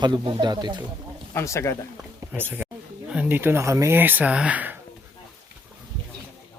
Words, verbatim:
Kalubog dati ito. Ang Sagada. Ang Sagada. Andito na kami sa